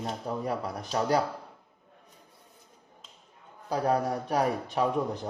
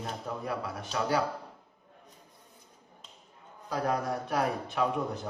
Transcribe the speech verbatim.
那都要把它烧掉。大家呢在操作的时候